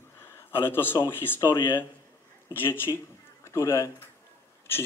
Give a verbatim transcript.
ale to są historie dzieci, które